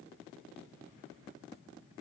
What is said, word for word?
(no speech)